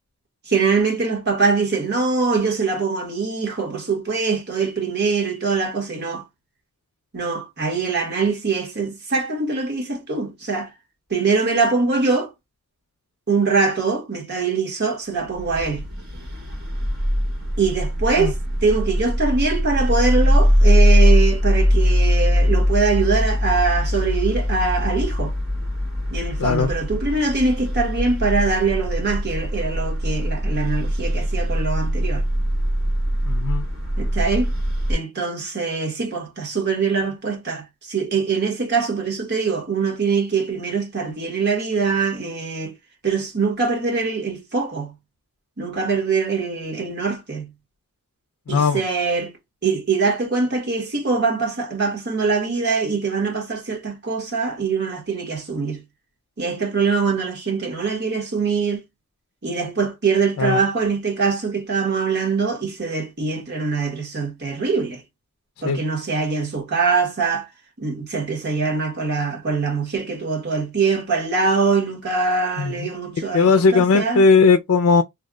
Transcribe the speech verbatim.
Generalmente los papás dicen, no, yo se la pongo a mi hijo, por supuesto, el primero y toda la cosa, y no, no, ahí el análisis es exactamente lo que dices tú. O sea, primero me la pongo yo, un rato me estabilizo, se la pongo a él. Y Mm. después tengo que yo estar bien para poderlo, eh, para que lo pueda ayudar a, a sobrevivir a- al hijo, en el fondo. Claro, Pero tú primero tienes que estar bien para darle a los demás, que era lo que la, la analogía que hacía con lo anterior. ujú, ¿Cachai? Entonces, sí, pues está súper bien la respuesta. Sí, en, en ese caso, por eso te digo, uno tiene que primero estar bien en la vida, eh, pero s- nunca perder el, el foco, nunca perder el, el norte y no, ser, y, y darte cuenta que sí, pues van pasa- va pasando la vida y te van a pasar ciertas cosas y uno las tiene que asumir. Y ahí está el problema cuando la gente no la quiere asumir y después pierde el claro, trabajo, en este caso que estábamos hablando, y, se de- y entra en una depresión terrible, porque sí, no se halla en su casa, mm, se empieza a llevar mal con la, con la mujer que tuvo todo el tiempo al lado y nunca le ujú. dio Es mucha que importancia. básicamente es como